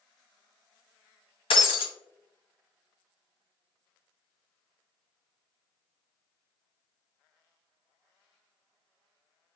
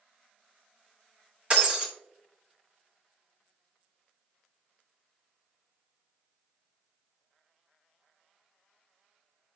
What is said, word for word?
(no speech)